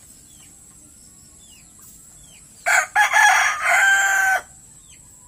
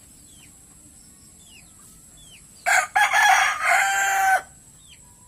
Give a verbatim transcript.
(no speech)